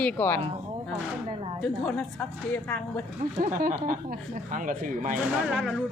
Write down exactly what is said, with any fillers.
ที่ก่อนจนโทรศัพท์เสียพังเบิดพังกระสือใหม่มันนอนรับระลุด